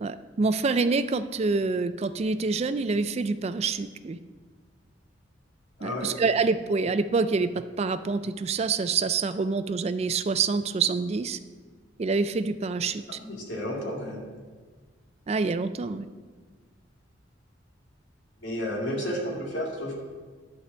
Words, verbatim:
Ouais. Mon frère aîné quand, heu, quand il était jeune, il avait fait du parachute lui. Ouais, Ah parce ouais? qu'à l'ép oui, à l'époque, il y avait pas de parapente et tout ça, ça ça ça remonte aux années soixante-soixante-dix. Il avait fait du Ah parachute. mais c'était il y a longtemps quand même. Ah, il y a longtemps, ouais. Mais heu, même ça, je compte le faire sauf